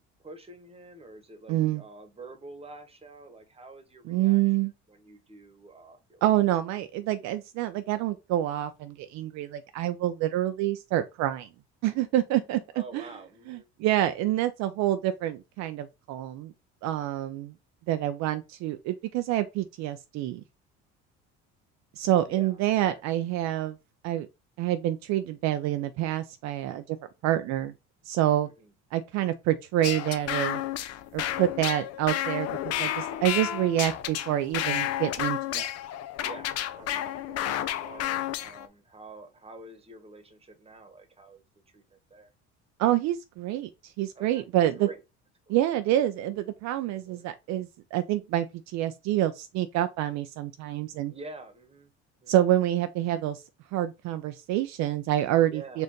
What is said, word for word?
pushing him, or is it like Mm. a verbal lash out? Like, how is your Mm. reaction when you do, uh, feel like Oh, no, my it like, it's not like I don't go off and get angry, like, I will literally start crying. Oh, wow. Mhm. Yeah, and that's a whole different kind of calm, um, that I want to it because I have P T S D. So, in Yeah. that, I have I I had been treated badly in the past by a different partner, so Mhm. I kind of portray that or or put that out there because I just I just react before I even get into it. Yeah. Um, how how is your relationship now? Like, how is the treatment there? Oh, he's great, he's Okay, great, that's but the great, that's great. Yeah, it is, and but the problem is is that is I think my P T S D will sneak up on me sometimes, and Yeah, mhm, so mhm. when we have to have those hard conversations, I already feel Yeah.